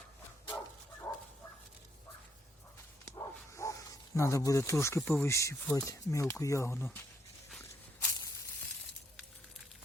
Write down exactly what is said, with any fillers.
Треба буде трошки повищіпувати мелку ягоду.